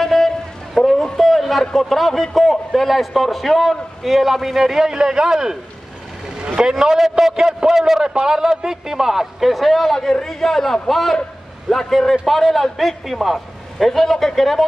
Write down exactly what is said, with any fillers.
Producto del narcotráfico, de la extorsión y de la minería ilegal. Que no le toque al pueblo reparar las víctimas, que sea la guerrilla de la FARC la que repare las víctimas. Eso es lo que queremos.